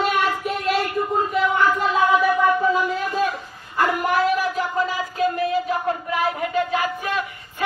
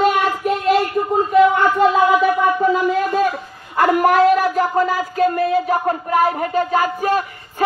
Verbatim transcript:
আজকে এইটুকুন কেউ আশা লাগাতে পারতো না মেয়েদের। আর মায়েরা যখন আজকে মেয়ে যখন প্রাইভেটে যাচ্ছে